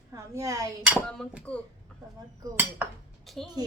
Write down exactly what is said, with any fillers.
หอมใหญ่ปลามังกุปลามังกุ